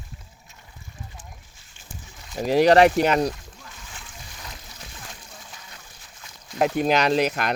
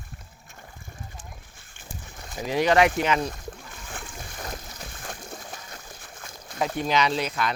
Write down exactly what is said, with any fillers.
อันนี้ก็ได้ทีมงานได้ทีมงานเลขา